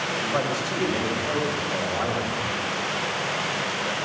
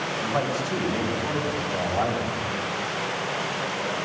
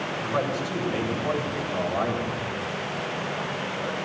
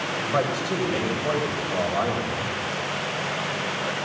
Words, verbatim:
Right, this is the neighborhood, uh, Island.